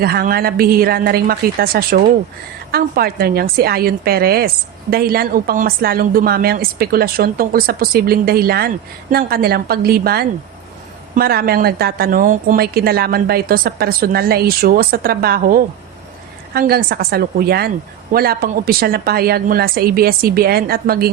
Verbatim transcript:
Hanga na bihira na ring makita sa show ang partner niyang si Ayon Perez, dahilan upang mas lalong dumami ang espekulasyon tungkol sa posibleng dahilan ng kanilang pagliban. Marami ang nagtatanong kung may kinalaman ba ito sa personal na issue o sa trabaho. Hanggang sa kasalukuyan, wala pang opisyal na pahayag mula sa A B S C B N at maging